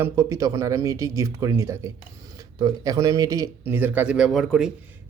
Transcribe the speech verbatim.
Copy তখন আর আমি এটি গিফট করিনি তাকে। তো এখন আমি এটি নিজের কাজে ব্যবহার করি